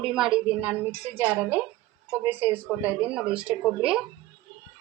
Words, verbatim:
ಪುಡಿ ಮಾಡಿದ್ದೀನಿ ನಾನು ಮಿಕ್ಸಿ ಜಾರಲ್ಲಿ ಕೊಬ್ಬರಿ ಸೇರಿಸ್ಕೊತಾ ಇದ್ದೀನಿ ನೋಡಿ ಇಷ್ಟೇ ಕೊಬ್ಬರಿ